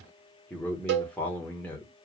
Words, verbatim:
He wrote me the following note.